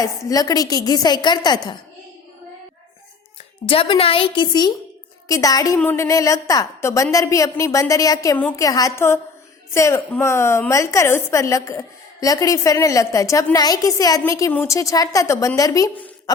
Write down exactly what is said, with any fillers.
लकड़ी की घिसाई करता था। जब नाई किसी की दाढ़ी मूंदने लगता तो बंदर भी अपनी बंदरिया के मुंह के हाथों से मलकर उस पर लक, लकड़ी फेरने लगता। जब नाई किसी आदमी की मूछें छाटता तो बंदर भी